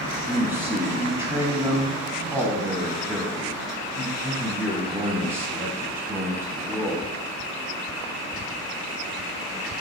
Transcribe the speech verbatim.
you see, training them, all of their ability. You can hear the willingness of going to the world.